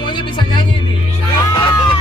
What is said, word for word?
Semuanya bisa nyanyi nih.